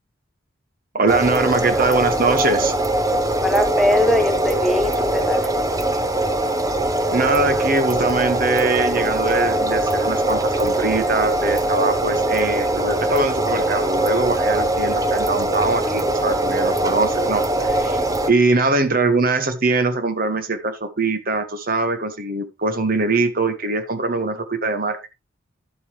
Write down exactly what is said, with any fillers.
Hola Norma, ¿qué tal? Buenas noches. Hola Pedro, yo estoy bien, ¿y tú qué tal? Nada, aquí justamente llegando de, de hacer unas cuantas compritas, de trabajo, pues, eh, yo estaba en el supermercado, luego bajé a la tienda acá en downtown, aquí, tú sabes, como ya lo conoces, ¿no? Y nada, entré a alguna de esas tiendas a comprarme ciertas ropitas, tú sabes, conseguí pues un dinerito y quería comprarme una ropita de marca.